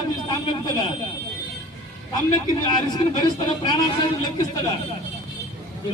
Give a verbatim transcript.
తామెక్కుతాడా తామెక్కి ఆ రిస్క్ భరిస్తాడా ప్రాణాలు సైతం లెక్కిస్తాడా